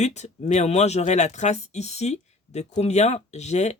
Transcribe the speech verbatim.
mais au moins j'aurai la trace ici de combien j'ai